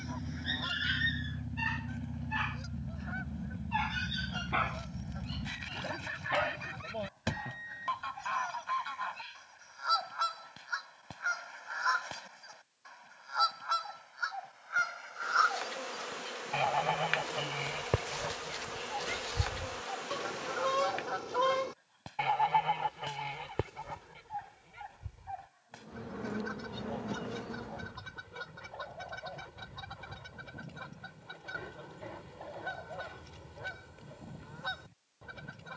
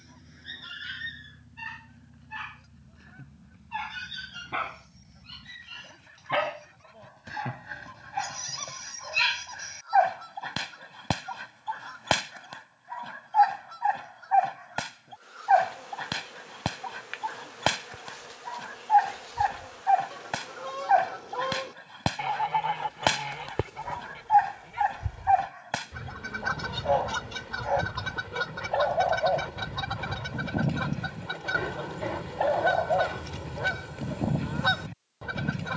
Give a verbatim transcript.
(no speech)